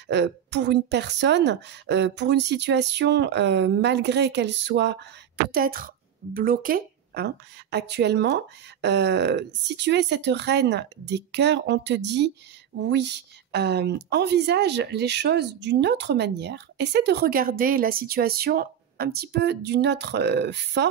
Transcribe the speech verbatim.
euh, pour une personne, euh, pour une situation, euh, malgré qu'elle soit peut-être bloquée, hein, actuellement, euh, si tu es cette reine des cœurs, on te dit oui, euh, envisage les choses d'une autre manière, essaie de regarder la situation un petit peu d'une autre euh, forme.